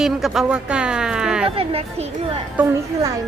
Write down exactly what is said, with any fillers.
ทีมกับอวกาศมันก็เป็นแบ็คพิงค์ด้วยตรงนี้คืออะไร